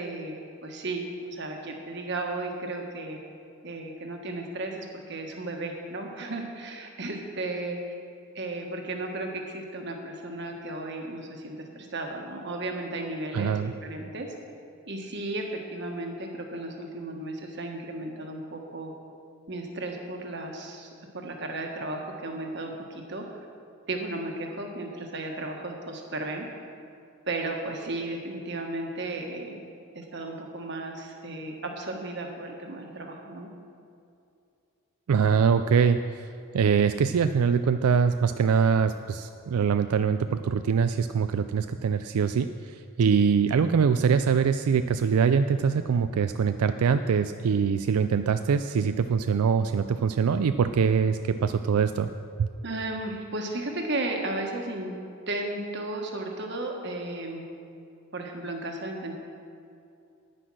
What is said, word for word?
Eh, pues sí, o sea, quien te diga hoy creo que, eh, que no tiene estrés es porque es un bebé, ¿no? Este, eh, porque no creo que exista una persona que hoy no se sienta estresada, ¿no? Obviamente hay niveles Ajá. diferentes y sí, efectivamente, creo que en los últimos meses ha incrementado un poco mi estrés por las por la carga de trabajo que ha aumentado un poquito. Digo, no me quejo, mientras haya trabajo todo súper bien, pero pues sí, definitivamente, eh, he estado un poco más, eh, absorbida por el tema del trabajo, ¿no? Ah, okey. Eh, es que sí, al final de cuentas, más que nada, pues, lamentablemente por tu rutina, sí es como que lo tienes que tener sí o sí. Y algo que me gustaría saber es si de casualidad ya intentaste como que desconectarte antes, y si lo intentaste, si sí te funcionó o si no te funcionó, y por qué es que pasó todo esto. Em, pues fíjate que a veces intento, sobre todo, em, por ejemplo, en casa inten